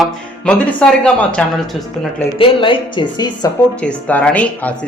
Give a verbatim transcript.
మొదటిసారిగా మా ఛానల్ చూస్తున్నట్లయితే లైక్ చేసి సపోర్ట్ చేస్తారని ఆశిస్తున్నాను.